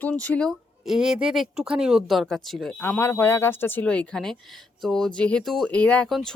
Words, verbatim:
নতুন ছিল, এদের একটুখানি রোদ দরকার ছিল। আমার হয়া গাছটা ছিল এইখানে, তো যেহেতু এরা এখন